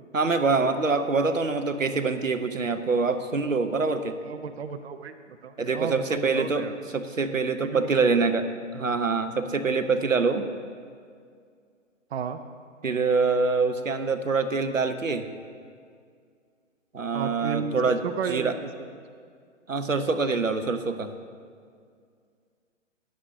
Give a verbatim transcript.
हाँ मैं बा- मतलब आपको बताता हूँ ना, मतलब कैसे बनती है, कुछ नहीं, आपको आप सुन लो बराबर के। बताओ बताओ बताओ भाई बताओ। ये देखो, हाँ सबसे बताओ पहले बताओ तो ना यार। सबसे पहले तो बिल्कुल पतीला बताओ। लेना का। हाँ हाँ, सबसे पहले पतीला लो। हाँ फिर अ, उसके अंदर थोड़ा तेल डाल के हाँ, अ, तेल थोड़ा सरसों का या जीरा। किसका कुछ। हाँ सरसों का तेल डालो, सरसों का।